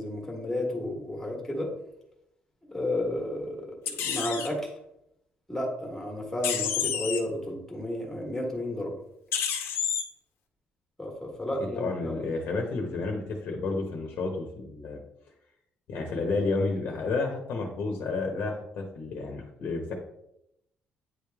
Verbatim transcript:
مكملات وحاجات كده آه، مع الاكل. لا انا فعلا مخي اتغير تلتمية مية وتمانين درجه. ف- ف- فلا اكيد طبعا ال- يعني الخدمات اللي بتتعمل بتفرق برضو في النشاط وفي ال- يعني في الاداء اليومي، ده حتى ملحوظ، ده حتى في ال- يعني